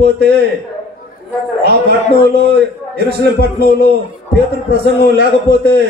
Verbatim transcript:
పోతే ఆ పట్టణంలో యెరూషలేము పట్టణంలో పేతురు ప్రసంగం లేకపోతే